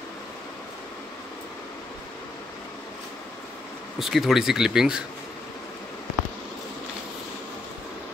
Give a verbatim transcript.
उसकी थोड़ी सी क्लिपिंग्स।